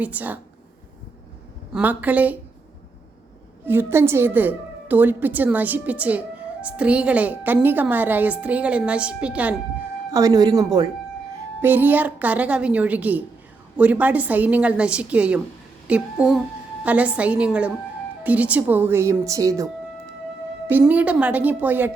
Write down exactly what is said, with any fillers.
മക്കളെ യുദ്ധം ചെയ്ത് തോൽപ്പിച്ച് നശിപ്പിച്ച് സ്ത്രീകളെ, കന്യകമാരായ സ്ത്രീകളെ നശിപ്പിക്കാൻ അവൻ ഒരുങ്ങുമ്പോൾ പെരിയാർ കരകവിഞ്ഞൊഴുകി ഒരുപാട് സൈന്യങ്ങൾ നശിക്കുകയും ടിപ്പുവും പല സൈന്യങ്ങളും തിരിച്ചു പോവുകയും ചെയ്തു. പിന്നീട് മടങ്ങിപ്പോയ